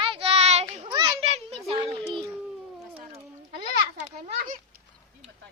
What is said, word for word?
Hai guys. Wala na sa kanya.